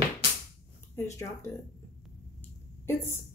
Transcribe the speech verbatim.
I just dropped it. It's